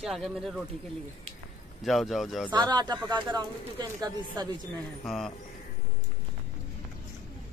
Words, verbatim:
आ गया मेरे रोटी के लिए। जाओ जाओ जाओ सारा आटा पका कर आऊंगी क्योंकि इनका भी हिस्सा बीच में है। हाँ